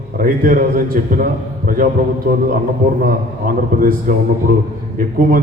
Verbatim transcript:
రైతే రాజు అని చెప్పిన ప్రజాప్రభుత్వాలు అన్నపూర్ణ ఆంధ్రప్రదేశ్గా ఉన్నప్పుడు ఎక్కువ మంది